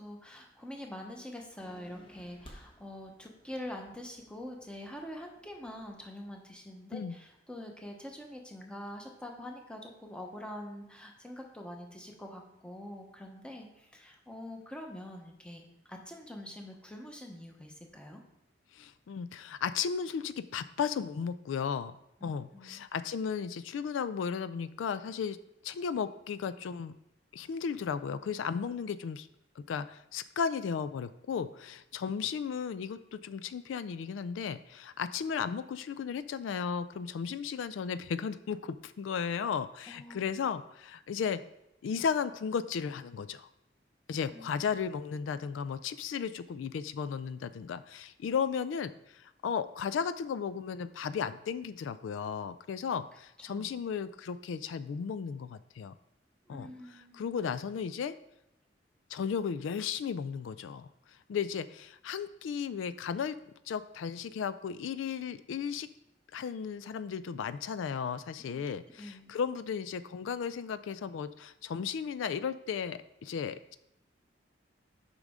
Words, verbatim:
또 고민이 많으시겠어요. 이렇게 어 두 끼를 안 드시고 이제 하루에 한 끼만 저녁만 드시는데 음. 또 이렇게 체중이 증가하셨다고 하니까 쪼끔 억울한 생각도 많이 드실 것 같고 그런데 어 그러면 이렇게 아침 점심을 굶으신 이유가 있을까요? 음. 아침은 솔직히 바빠서 못 먹고요. 어. 음. 아침은 이제 출근하고 뭐 이러다 보니까 사실 챙겨 먹기가 좀 힘들더라고요. 그래서 안 먹는 게 좀 습 그러니까 습관이 되어 버렸고 점심은 이것도 좀 창피한 일이긴 한데 아침을 안 먹고 출근을 했잖아요. 그럼 점심시간 전에 배가 너무 고픈 거예요. 어. 그래서 이제 이상한 군것질을 하는 거죠. 이제 음. 과자를 먹는다든가 뭐 칩스를 쪼끔 입에 집어넣는다든가 이러면은 어 과자 같은 거 먹으면은 밥이 안 땡기더라고요. 그래서 그쵸. 점심을 그렇게 잘 못 먹는 것 같아요. 어. 음. 그러고 나서는 이제 저녁을 열심히 먹는 거죠. 근데 이제 한 끼 왜 간헐적 단식 해 갖고 일 일 일 식 하는 사람들도 많잖아요 사실. 네. 그런 분들은 이제 건강을 생각해서 뭐 점심이나 이럴 때 이제